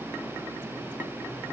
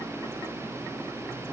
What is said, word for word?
(no speech)